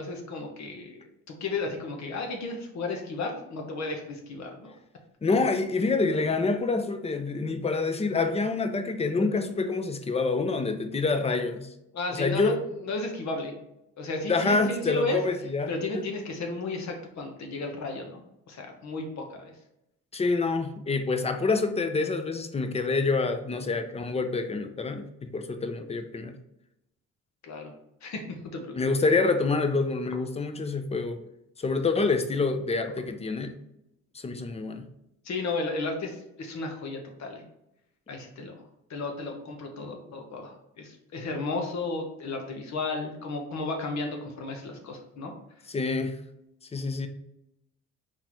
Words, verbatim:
Entonces, como que tú quieres así como que, ah, ¿qué quieres jugar a esquivar? No te voy a dejar esquivar, ¿no? No, y, y fíjate que le gané a pura suerte, ni para decir, había un ataque que nunca supe cómo se esquivaba, uno donde te tira rayos. Ah, O sí, sea, no, no, yo, no es esquivable. O sea, sí, sí, ajá, sí, sí te lo lo es, comes y pero ya. tienes, tienes que ser muy exacto cuando te llega el rayo, ¿no? O sea, muy poca vez. Sí, no, y pues a pura suerte de esas veces que me quedé yo a, no sé, a un golpe de que me mataran, y por suerte lo maté yo primero. Claro, no te Me preocupes. gustaría retomar el Bloodborne, me gustó mucho ese juego, sobre todo el estilo de arte que tiene, se me hizo muy bueno. Sí, no, el, el arte es, es una joya total, ¿eh? Ahí sí te lo, te lo, te lo compro todo, todo, todo. Es, es hermoso el arte visual, cómo, cómo va cambiando conforme haces las cosas, ¿no? Sí, sí, sí, sí.